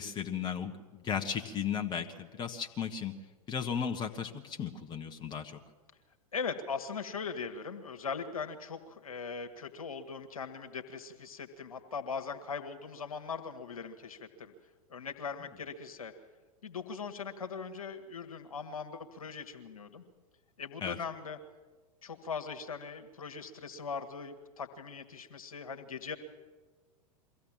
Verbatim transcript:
hislerinden, o gerçekliğinden belki de biraz çıkmak için, biraz ondan uzaklaşmak için mi kullanıyorsun daha çok? Evet, aslında şöyle diyebilirim. Özellikle hani çok e, kötü olduğum, kendimi depresif hissettim. Hatta bazen kaybolduğum zamanlardan hobilerimi keşfettim. Örnek vermek gerekirse bir dokuz on sene kadar önce Ürdün Amman'da bir proje için bulunuyordum. E bu Evet. dönemde çok fazla işte hani proje stresi vardı, takvimin yetişmesi, hani gece